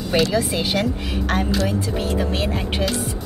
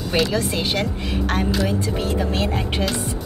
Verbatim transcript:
radio station. I'm going to be the main actress